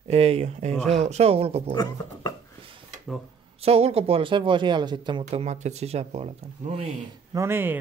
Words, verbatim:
Ei, ei oh. se, on, se on ulkopuolella. No. Se on ulkopuolella, sen voi siellä sitten, mutta mä ajattelin, että sisäpuolelta. No niin. No niin.